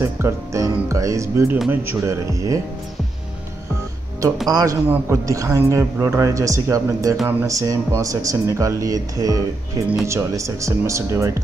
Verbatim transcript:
करते हैं guys, video में जुड़े रहिए। तो आज हम आपको दिखाएंगे ब्लो ड्राई। जैसे कि आपने देखा हमने सेम पांच सेक्शन निकाल लिए थे, फिर नीचे वाले सेक्शन में से डिवाइड